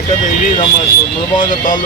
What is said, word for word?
ಯಾಕಂದರೆ ಇಡೀ ನಮ್ಮ ಮುಳಬಾಗಿಲು ತಾಲೂ